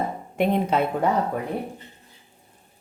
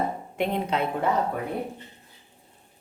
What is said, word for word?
ತೆಂಗಿನಕಾಯಿ ಕೂಡ ಹಾಕ್ಕೊಳ್ಳಿ.